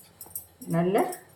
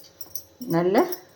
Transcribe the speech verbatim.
நல்ல